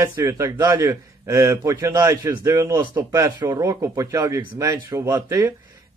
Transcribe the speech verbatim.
і так далі, починаючи з дев'яносто першого року, почав їх зменшувати.